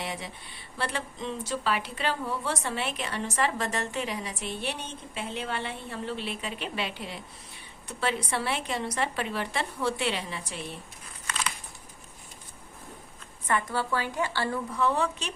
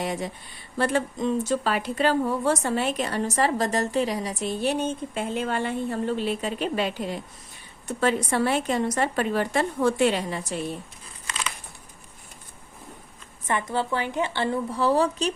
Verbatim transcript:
जाए। मतलब जो पाठ्यक्रम हो वो समय के अनुसार बदलते रहना चाहिए, ये नहीं कि पहले वाला ही हम लोग लेकर के बैठे रहें। तो पर, समय के अनुसार परिवर्तन होते रहना चाहिए। सातवां पॉइंट है अनुभवों की